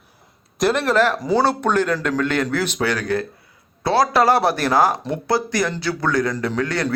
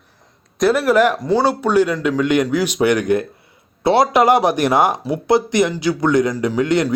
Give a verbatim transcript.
தெலுங்கில் மூணு புள்ளி ரெண்டு மில்லியன் வியூஸ் போயிருக்கு. டோட்டலாக பார்த்தீங்கன்னா முப்பத்தி அஞ்சு புள்ளி ரெண்டு மில்லியன்